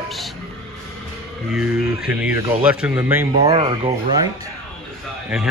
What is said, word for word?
You can either go left in the main bar or go right. And here